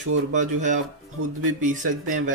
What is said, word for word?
शोरबा जो है आप खुद भी पी सकते हैं।